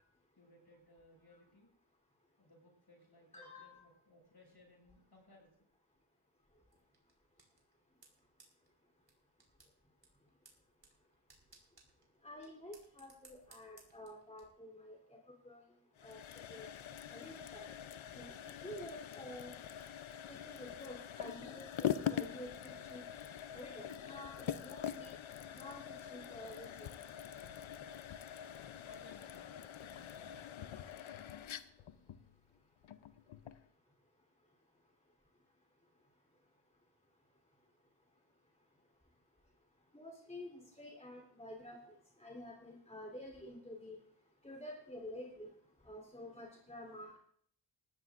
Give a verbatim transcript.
curated uh, reality. The book felt like a breath of uh, fresh air in comparison. I might have to add uh, that to my ever-growing uh, reading list. And speaking of uh, speaking of books, I usually graduate to keep reading. Uh, mostly non-fiction uh, research. Mostly history and biographies. I have been uh, really into the Tudor period lately. Uh, so much drama